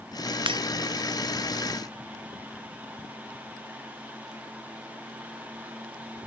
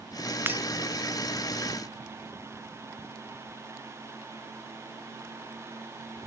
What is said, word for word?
(no speech)